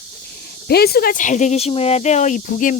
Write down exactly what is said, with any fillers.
배수가 잘 되게 심어야 돼요. 이 부겐